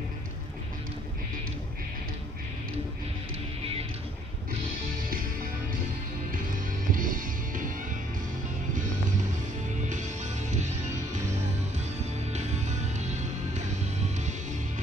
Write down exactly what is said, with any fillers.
(no speech)